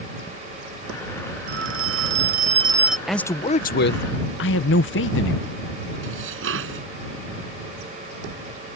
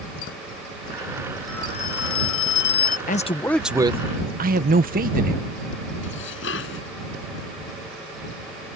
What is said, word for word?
As to Wordsworth, I have no faith in him.